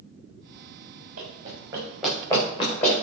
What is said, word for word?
(no speech)